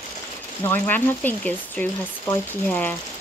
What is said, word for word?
Nine ran her fingers through her spiky hair.